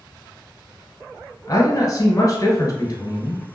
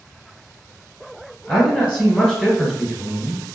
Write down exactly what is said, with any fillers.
I did not see much difference between